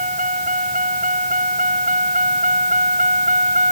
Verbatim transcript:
(no speech)